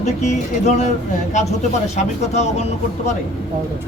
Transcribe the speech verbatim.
কি এই ধরনের কাজ হতে পারে? স্বামীর কথা অমান্য করতে পারে?